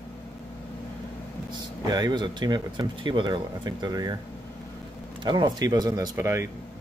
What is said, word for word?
It's, yeah, he was a teammate with Tim Tebow there, I think, the other year. I don't know if Tebow's in this, but I